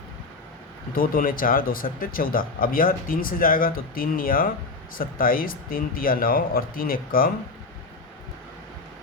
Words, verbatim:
दो दो ने चार, दो सत्ते चौदह। अब यह तीन से जाएगा तो तीन या सत्ताईस, तीन तिया नौ और तीन एक कम